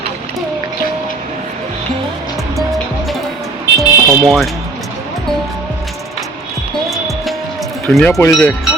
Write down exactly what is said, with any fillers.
সময়, ধুনীয়া পৰিৱেশ।